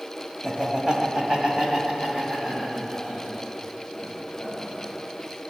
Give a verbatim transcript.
(no speech)